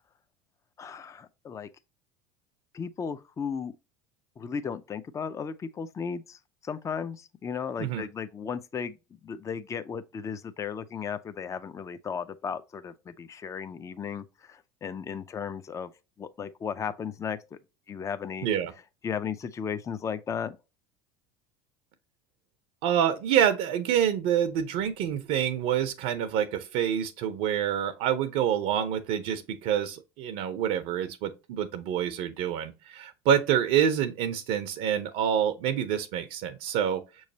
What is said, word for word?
Like, people who really don't think about other people's needs sometimes, you know, like Mhm. like like once they th they get what it is that they're looking after, they haven't really thought about sort of maybe sharing the evening in in terms of what like, what happens next. Do you have any Yeah. do you have any situations like that? Uh, yeah, the again, the the drinking thing was kind of like a phase to where I would go along with it just because, you know, whatever, it's what what the boys are doing. But there is an instance, and all maybe this makes sense. So